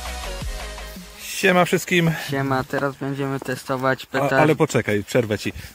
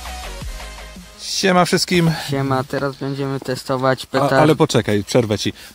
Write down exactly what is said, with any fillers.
Siema wszystkim. Siema, teraz będziemy testować P T. A, ale poczekaj, przerwę ci.